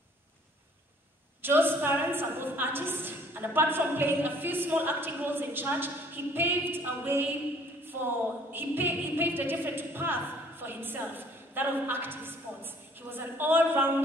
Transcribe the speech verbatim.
Joe's parents are both artists, and apart from playing a few small acting roles in church, he paved a way for, he paved, he paved a different path for himself, that of active sports. He was an all-round